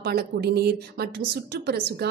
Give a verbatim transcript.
குடிநீர் மற்றும் சுற்றுப்புற சுகா